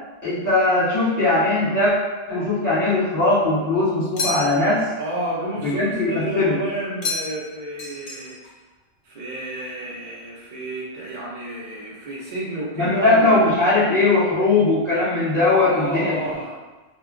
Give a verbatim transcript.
انت شفت يعني إيه انتاج، وشفت يعني ايه اخراج وفلوس مصروفه على ناس اه جيم اوف بجد ثرونز دي بيمثلوا. اولا في في في ت- يعني في سجن وكده مملكه و... ومش عارف ايه وحروب والكلام من دوت والدنيا. اه